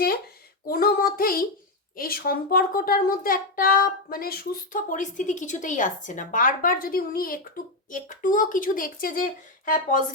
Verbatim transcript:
যে কোনো মতেই এই সম্পর্কটার মধ্যে একটা মানে সুস্থ পরিস্থিতি কিছুতেই আসছে না। বারবার যদি উনি একটু একটুও কিছু দেখছে যে হ্যাঁ পজিটিভ